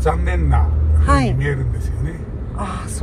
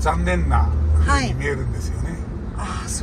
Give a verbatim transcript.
残念な風に見えるんですよね。はい、あ